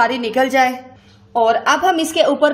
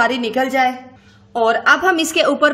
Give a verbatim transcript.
सारी निकल जाए। और अब हम इसके ऊपर